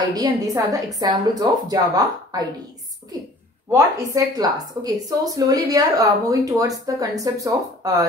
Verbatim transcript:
I D, and these are the examples of Java I Ds. Okay. What is a class? Okay, so slowly we are uh, moving towards the concepts of uh,